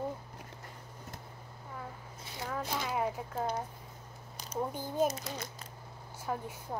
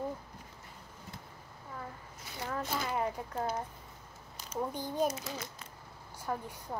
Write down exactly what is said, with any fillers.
啊，然后它还有这个狐狸面具，超级帅。